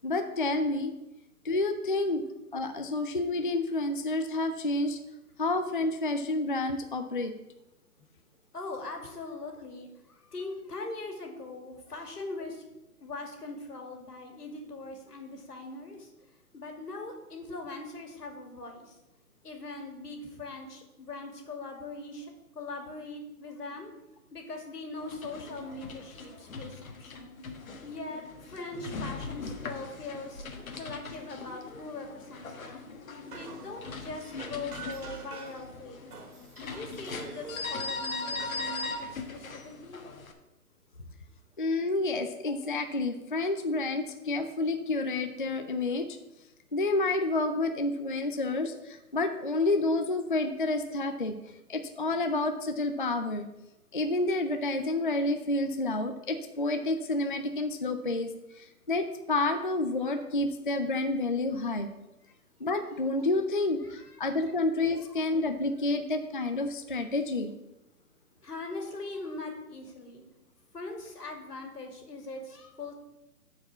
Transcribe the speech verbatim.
But tell me, do you think uh, social media influencers have changed how French fashion brands operate? Oh, absolutely. Ten, ten years ago, fashion was, was controlled by editors and designers, but now influencers have a voice. Even big French brands collaboration, collaborate with them because they know social media shapes perception. Yet, French fashion still feels selective about who represents them. They don't just go for viral fame. Do you think that's part of marketing exclusivity? Mm, yes, exactly. French brands carefully curate their image. They might work with influencers, but only those who fit their aesthetic. It's all about subtle power. Even the advertising rarely feels loud, it's poetic, cinematic, and slow paced. That's part of what keeps their brand value high. But don't you think other countries can replicate that kind of strategy? Honestly, not easily. France's advantage is its cult-